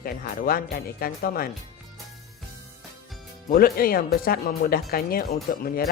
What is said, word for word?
ikan haruan dan ikan toman. Mulutnya yang besar memudahkannya untuk menyerap